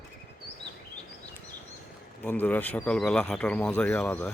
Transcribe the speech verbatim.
বন্ধুরা, সকালবেলা হাঁটার মজাই আলাদা।